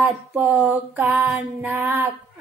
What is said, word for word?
At pagkanak